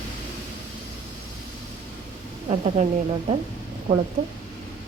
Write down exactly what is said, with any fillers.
അടുത്ത കണ്ണിയിലോട്ട് കൊളുത്ത്